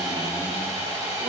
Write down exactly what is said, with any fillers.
(no speech)